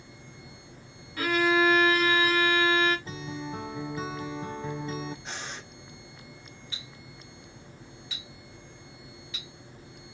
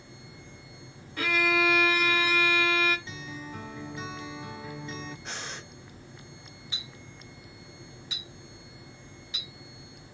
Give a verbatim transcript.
(no speech)